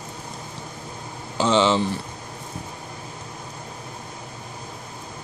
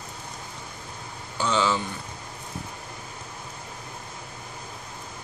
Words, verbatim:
Um,